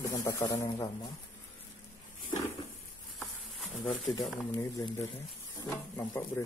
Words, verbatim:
dengan takaran yang sama agar tidak memenuhi blendernya. Nampak